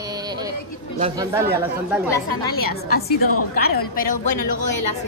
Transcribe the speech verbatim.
Eh, las sandalias, las sandalias. Las sandalias. Ha sido caro, pero bueno, luego el